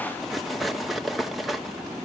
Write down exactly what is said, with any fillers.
(no speech)